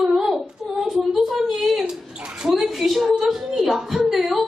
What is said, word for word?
어, 전도사님, 저는 귀신보다 힘이 약한데요?